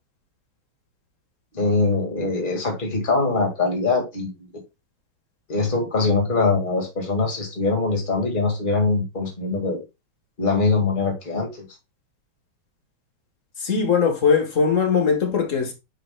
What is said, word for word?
eh, eh, sacrificaban la calidad y esto ocasionó que la- las personas se estuvieran molestando y ya no estuvieran consumiendo de la misma manera que antes. Sí, bueno, fue, fue un mal momento porque es-